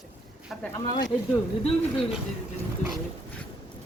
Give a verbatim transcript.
Kata kama wewe dulu dulu dulu dulu dulu.